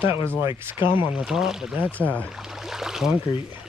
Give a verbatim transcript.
That was like scum on the top, but that's uh, concrete.